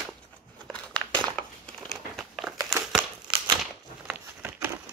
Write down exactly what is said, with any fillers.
(no speech)